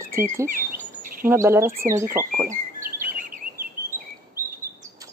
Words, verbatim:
Titi, una bella razione di coccole.